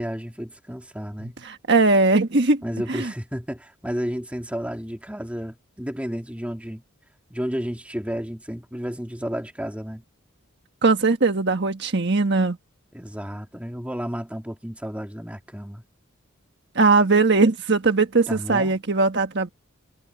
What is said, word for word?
viagem foi descansar, né? É. Mas eu preciso, mas a gente sente saudade de casa, independente de onde, de onde a gente estiver, a gente sempre vai sentir saudade de casa, né? Com certeza, da rotina. Exato. Aí eu vou lá matar um pouquinho de saudade da minha cama, Ah, beleza. Eu também preciso tá sair bom? aqui e voltar a trabalhar.